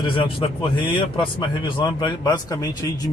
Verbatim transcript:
trezentos da Correia. A próxima revisão é basicamente aí de